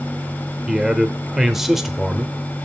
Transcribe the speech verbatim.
He added, "I insist upon it."